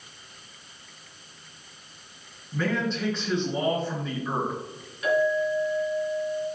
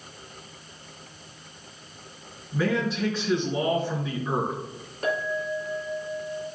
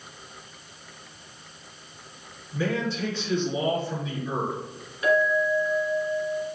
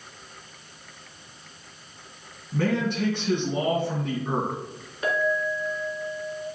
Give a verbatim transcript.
Man takes his law from the earth.